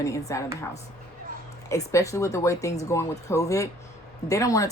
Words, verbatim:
inside of the house, especially with the way things are going with COVID. They don't want to